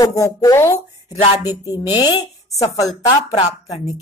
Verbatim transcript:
लोगों को राजनीति में सफलता प्राप्त करने की